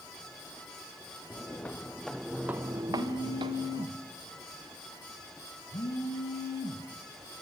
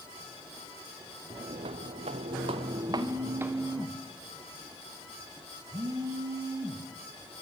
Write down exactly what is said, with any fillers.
(no speech)